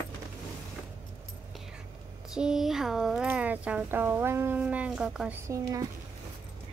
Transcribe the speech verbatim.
之後咧就到 Wingman 嗰個先啦。